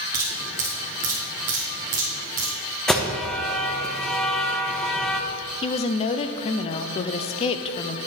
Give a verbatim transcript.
He was a noted criminal who had escaped from an